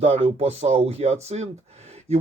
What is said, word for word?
вдарив по САУ «Гіацинт».